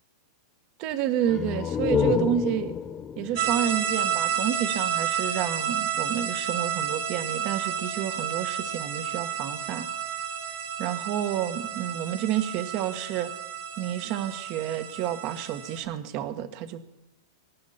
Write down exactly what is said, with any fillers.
对对对对对，所以这个东西也是双刃剑吧。总体上还是让我们的生活很多便利，但是的确有很多事情我们需要防范。然后，嗯，我们这边学校是你一上学就要把手机上交的，他就